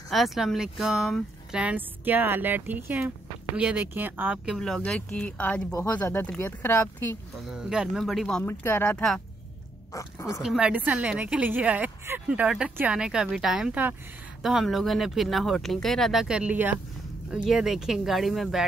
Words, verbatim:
अस्सलाम वालेकुम फ्रेंड्स, क्या हाल है? ठीक है। ये देखें, आपके ब्लॉगर की आज बहुत ज़्यादा तबीयत ख़राब थी, घर में बड़ी वॉमिट कर रहा था, उसकी मेडिसिन लेने के लिए आए। डॉक्टर के आने का भी टाइम था, तो हम लोगों ने फिर ना होटलिंग का इरादा कर लिया। ये देखें, गाड़ी में बैठ